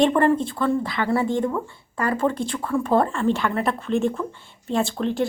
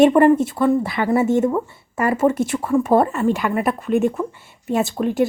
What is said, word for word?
এরপর আমি কিছুক্ষণ ঢাকনা দিয়ে দেবো। তারপর কিছুক্ষণ পর আমি ঢাকনাটা খুলে দেখুন পেঁয়াজ কলিটার